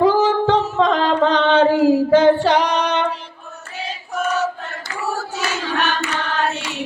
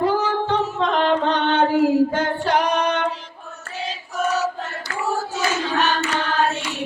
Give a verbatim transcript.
तुम हमारी दशा